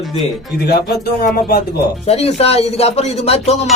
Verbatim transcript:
இதுக்கு அப்புறம் தூங்காம பாத்துக்கோ. சரிங்க சார், இதுக்கு அப்புறம் இது மாதிரி தூங்க